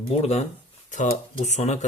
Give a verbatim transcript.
Buradan ta bu sona kadar